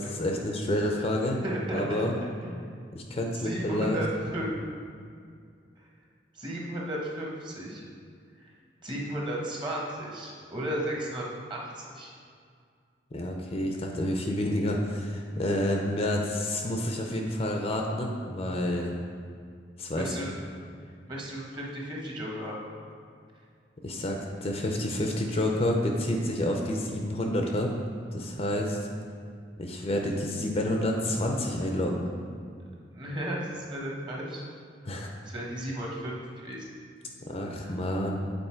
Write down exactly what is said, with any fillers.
Das ist echt eine straighte Frage, aber ich könnte sie vielleicht. siebenhundertfünf, siebenhundertfünfzig, siebenhundertzwanzig oder sechshundertachtzig? Ja, okay, ich dachte wie viel weniger. Ähm, ja, das muss ich auf jeden Fall raten, weil das weiß Möchtest ich. du, möchtest du einen fünfzig fünfzig Joker haben? Ich sag, der fünfzig fünfzig Joker bezieht sich auf die siebenhunderter. Das heißt, ich werde die siebenhundertzwanzig einloggen. Das ist leider falsch. Es wären die siebenhundertfünf gewesen. Ach man.